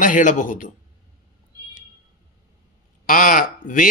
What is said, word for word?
ಹೇಳಬಹುದು. ಆ ವೇ